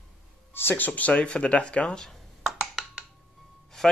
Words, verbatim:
Six up save for the Death Guard.